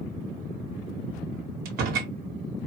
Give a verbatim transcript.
(no speech)